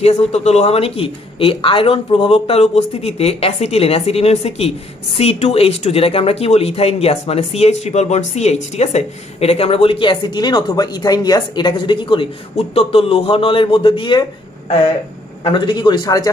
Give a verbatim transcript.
ঠিক আছে উত্তপ্ত লোহা মানে কি এই আয়রন প্রভাবকটার উপস্থিতিতে অ্যাসিটিলিন অ্যাসিটিলিন হচ্ছে কি সি টু এইচ টু যেটাকে আমরা কি বলি ইথাইন গ্যাস মানে সিএইচ ট্রিপল বন্ড সিএইচ ঠিক আছে এটাকে আমরা বলি কি অ্যাসিটিলিন অথবা ইথাইন গ্যাস এটাকে যদি কি করি উত্তপ্ত লোহা নলের মধ্যে দিয়ে আমরা যদি কি করি সাড়ে